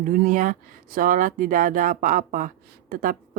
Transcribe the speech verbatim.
dunia seolah tidak ada apa-apa, tetapi